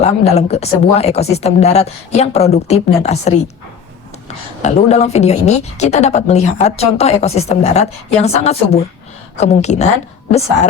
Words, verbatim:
dalam sebuah ekosistem darat yang produktif dan asri. Lalu dalam video ini kita dapat melihat contoh ekosistem darat yang sangat subur. Kemungkinan besar